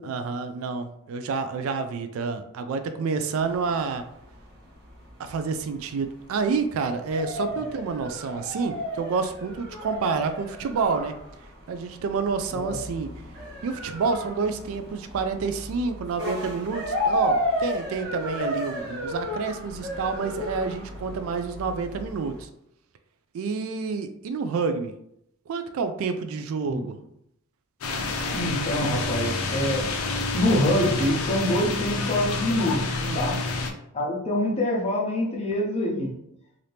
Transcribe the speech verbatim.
Aham, não, eu já, eu já vi, tá? Agora tá começando a, a fazer sentido. Aí, cara, é só pra eu ter uma noção assim, que eu gosto muito de comparar com o futebol, né? A gente tem uma noção assim. E o futebol são dois tempos de quarenta e cinco, noventa minutos. Ó, tem, tem também ali os acréscimos e tal, mas é, a gente conta mais os noventa minutos. E, e no rugby, quanto que é o tempo de jogo? Então, rapaz, é, no rugby são dois tempos de quarenta minutos, tá? Aí tem um intervalo entre eles aí.